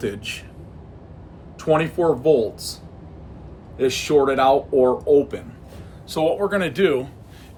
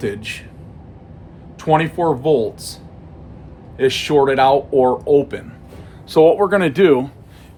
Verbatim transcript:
voltage, twenty-four volts, is shorted out or open. So what we're going to do